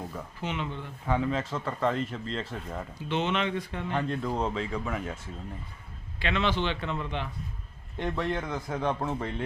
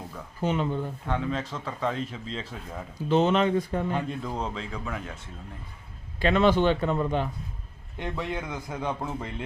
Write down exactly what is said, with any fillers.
ਹੋਗਾ phone number ਦਾ ਅਠਾਨਵੇਂ ਇੱਕ ਸੌ ਤਰਤਾਲੀ ਛੱਬੀ ਇੱਕ ਸੌ ਛਿਆਹਠ। ਦੋ ਨਾਗ ਜਿਸ ਕਰਨੇ? ਹਾਂਜੀ ਦੋ ਆ ਬਈ ਗੱਭਣਾ ਜਰਸੀ ਦੋਨੇ। ਕਿੰਨਵਾਂ ਸੂਆ ਇੱਕ ਨੰਬਰ ਦਾ? ਇਹ ਬਈ ਯਾਰ ਦੱਸਿਆ ਤਾਂ ਆਪਾਂ ਨੂੰ ਪਹਿਲੇ